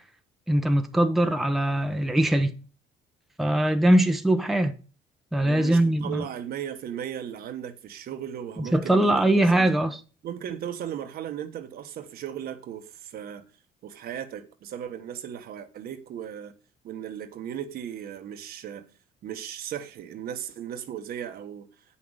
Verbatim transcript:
انت متقدر على العيشة دي، فده مش اسلوب حياة، ومش فلازم يبقى. هتطلع المية في المية اللي عندك في الشغل، مش وممكن هتطلع حتى اي توصل، حاجة اصلا. ممكن توصل لمرحلة ان انت بتأثر في شغلك وفي وفي حياتك بسبب الناس اللي حواليك، و... وان الكوميونتي مش مش صحي، الناس الناس مؤذية، او